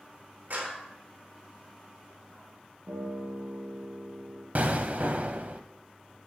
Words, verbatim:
(no speech)